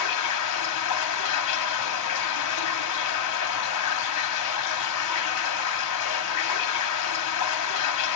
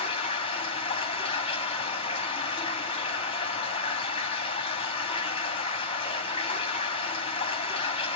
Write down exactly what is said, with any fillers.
(no speech)